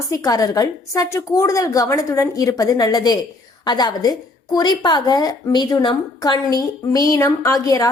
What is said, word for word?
ராசிக்காரர்கள் சற்று கூடுதல் கவனத்துடன் இருப்பது நல்லது. அதாவது குறிப்பாக மிதுனம், கன்னி, மீனம் ஆகிய